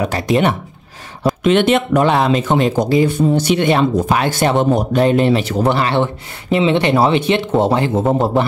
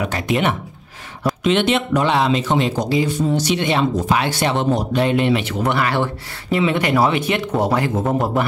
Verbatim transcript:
cải tiến à. Tuy rất tiếc đó là mình không hề có cái xê ét em của file Excel version một đây, nên mình chỉ có version hai thôi. Nhưng mình có thể nói về chi tiết của ngoại hình của version một, version